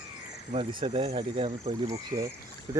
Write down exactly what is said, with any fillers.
तुम्हाला दिसत आहे ह्या ठिकाणी आम्ही पहिली बोक्षी आहे.